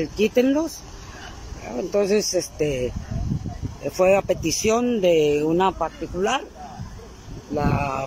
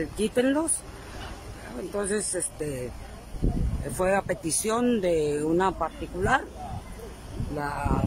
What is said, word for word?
Quítenlos. Entonces, este, fue a petición de una particular, la